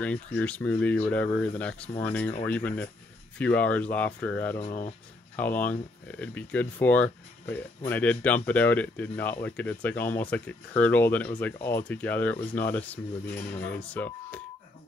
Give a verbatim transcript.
drink your smoothie or whatever the next morning, or even a few hours after. I don't know how long it'd be good for, but when I did dump it out, it did not look good. It's like almost like it curdled and it was like all together. It was not a smoothie anyways. So